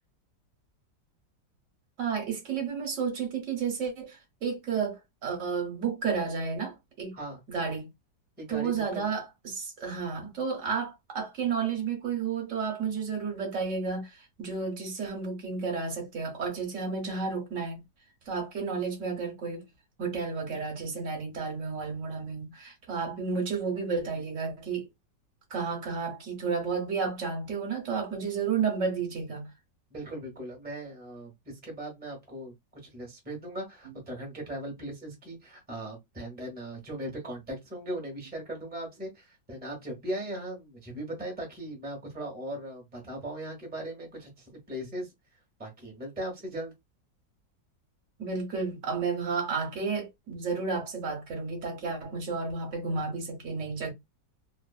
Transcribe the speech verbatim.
हाँ, इसके लिए भी मैं सोच रही थी कि जैसे एक बुक करा जाए ना, एक हाँ, गाड़ी। एक तो गाड़ी वो बुक ज्यादा कर। स- हाँ, तो आप आपके नॉलेज में कोई हो तो आप मुझे जरूर बताइएगा, जो जिससे हम बुकिंग करा सकते हैं। और जैसे हमें जहाँ रुकना है, तो आपके नॉलेज में अगर कोई होटल वगैरह जैसे नैनीताल में हो, अल्मोड़ा में हो, तो आप भी मुझे वो भी बताइएगा कि कहाँ कहाँ आपकी थोड़ा बहुत भी आप जानते हो ना, तो आप मुझे जरूर नंबर दीजिएगा। बिल्कुल बिल्कुल, मैं अ, इसके बाद मैं आपको कुछ लिस्ट भेज दूंगा उत्तराखंड के ट्रैवल प्लेसेस की। एंड देन जो मेरे पे कॉन्टेक्ट्स होंगे उन्हें भी शेयर कर दूंगा आपसे। देन आप जब भी आए यहाँ मुझे भी बताएं, ताकि मैं आपको थोड़ा और अ, बता पाऊँ यहाँ के बारे में कुछ अच्छे से प्लेसेस। बाकी मिलते हैं आपसे जल्द। बिल्कुल, अब मैं वहां आके जरूर आपसे बात करूंगी, ताकि आप मुझे और वहां पे घुमा भी सके नई जगह।